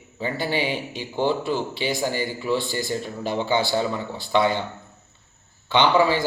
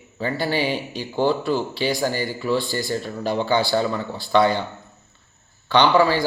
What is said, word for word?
వెంటనే ఈ court case అనేది క్లోజ్ చేసేటటువంటి అవకాశాలు మనకు వస్తాయా? కాంప్రమైజ్